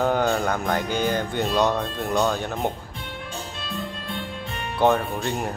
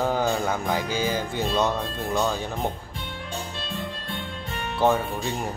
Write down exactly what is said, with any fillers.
làm lại cái viền lo viền lo cho nó mục coi là con rinh này.